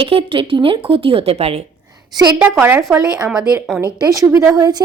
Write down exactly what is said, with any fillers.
এক্ষেত্রে টিনের ক্ষতি হতে পারে। শেডটা করার ফলে আমাদের অনেকটাই সুবিধা হয়েছে।